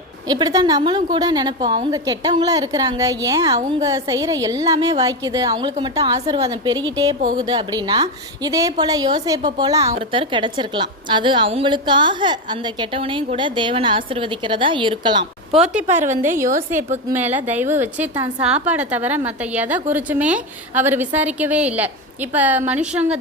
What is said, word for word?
இப்படி தான் நம்மளும் கூட நினைப்போம், அவங்க கெட்டவங்களாக இருக்கிறாங்க, ஏன் அவங்க செய்கிற எல்லாமே வாய்க்குது, அவங்களுக்கு மட்டும் ஆசீர்வாதம் பெருகிட்டே போகுது அப்படின்னா இதே போல் யோசேப்பை போல் ஒருத்தர் கிடச்சிருக்கலாம். அது அவங்களுக்காக அந்த கெட்டவனையும் கூட தேவனை ஆசீர்வதிக்கிறதா இருக்கலாம். போத்திபார் வந்து யோசேப்புக்கு மேலே தயவு வச்சு தான் சாப்பாடை தவிர மற்ற எதை குறிச்சுமே அவர் விசாரிக்கவே இல்லை. இப்போ மனுஷங்க